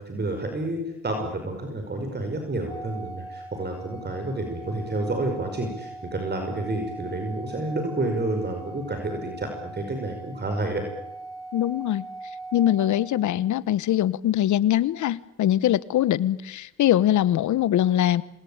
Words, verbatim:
Thì bây giờ hãy tạo áp lực bằng cách là có những cái nhắc nhở bản thân mình này, hoặc là có một cái có thể mình có thể theo dõi được quá trình mình cần làm những cái gì, thì từ đấy mình cũng sẽ đỡ quên hơn và cũng cải thiện được tình trạng. Mình thấy cách này cũng khá là hay đấy. Đúng rồi, như mình gợi ý cho bạn đó, bạn sử dụng khung thời gian ngắn ha, và những cái lịch cố định. Ví dụ như là mỗi một lần làm